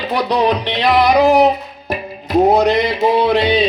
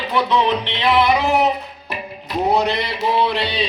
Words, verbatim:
को दो नियारो गोरे गोरे